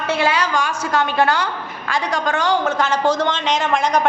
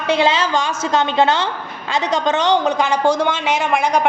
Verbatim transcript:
வார்த்தைகளை வாசித்து காமிக்கணும். அதுக்கப்புறம் உங்களுக்கான போதுமான நேரம் வழங்கப்பட்ட